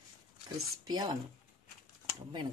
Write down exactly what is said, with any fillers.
கிறிஸ்பியாக வந்துடும். ரொம்ப எனக்கு